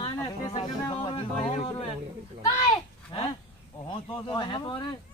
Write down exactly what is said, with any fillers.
आने कैसे करना और कोई और है हैं ओ हो तो है तो रे